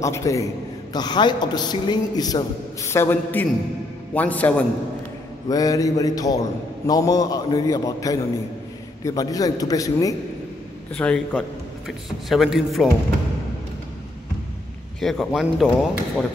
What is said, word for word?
upstairs. The height of the ceiling is a seventeen, one seven, very very tall. Normal only about ten only. But this is a two-bed unit. That's why I got seventeen floor. Here I got one door for the